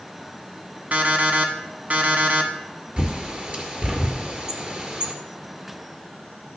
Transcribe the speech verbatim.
(no speech)